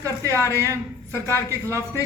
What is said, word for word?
करते आ रहे हैं सरकार के खिलाफ।